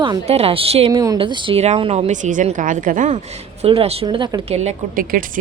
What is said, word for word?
అంత రష్ ఏమీ ఉండదు, శ్రీరామనవమి సీజన్ కాదు కదా, ఫుల్ రష్ ఉండదు. అక్కడికి వెళ్ళాక టికెట్స్